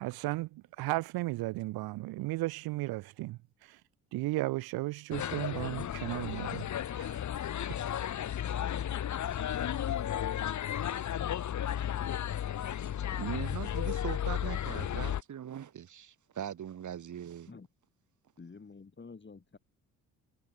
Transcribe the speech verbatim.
اصلا حرف نمیزدیم با هم، میذاشیم میرفتیم دیگه. یواش یواش جور شدیم با هم کنار میدیم. مهناز دیگه صحبت نکنه، رفت زیر مایکش بعد اون قضیه دیگه. ممتاز جان